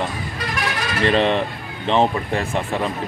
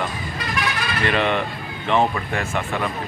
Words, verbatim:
मेरा गांव पड़ता है सासाराम के